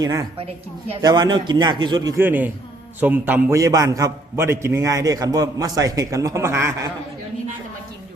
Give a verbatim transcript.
นี่นะแต่ว่าเนี่ยกินยากที่สุดก็คือนี่สมตำพยาบาลครับว่าได้กินง่ายๆเด้กันว่ามาใส่กันว่ามาหาเดี๋ยวนี้น่าจะมากิน